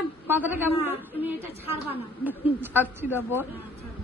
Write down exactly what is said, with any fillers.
মাথাটা কেমন? তুমি এটা ছাড়বা না। ছাড়ছি না বল।